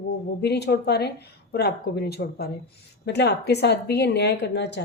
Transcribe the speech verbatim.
वो वो भी नहीं छोड़ पा रहे और आपको भी नहीं छोड़ पा रहे। मतलब आपके साथ भी ये न्याय करना चाहते